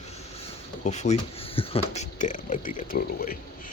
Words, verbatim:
Hopefully. Damn, I think I threw it away.